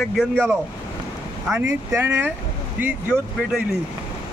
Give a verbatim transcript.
घेऊन गेलो आणि त्याने ती ज्योत पेटयली।